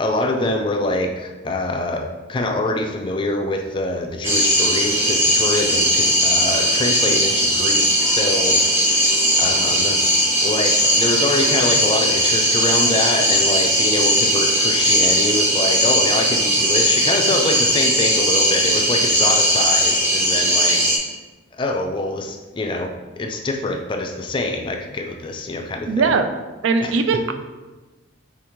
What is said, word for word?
a lot of them were like uh, kind of already familiar with the, the Jewish stories because the Torah had been uh, translated into Greek. So um, like there was already kind of like a lot of interest around that, and like being able to convert Christianity was like, oh, now I can be Jewish. It kind of sounds like the same thing a little bit. It was like exoticized, and then like, oh, well, this, you know, it's different, but it's the same. I could get with this, you know, kind of thing. Yeah, and even